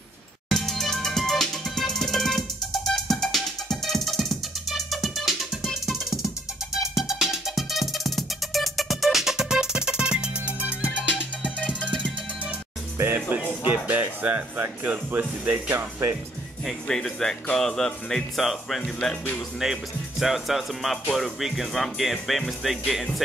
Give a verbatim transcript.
Bad bitches get back shots, I kill the pussy, they count paper. Hank raiders that call up and they talk friendly like we was neighbors. Shout out to my Puerto Ricans, I'm getting famous, they getting